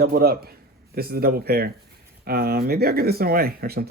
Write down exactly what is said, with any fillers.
doubled up. This is a double pair. Uh, maybe I'll give this one away or something.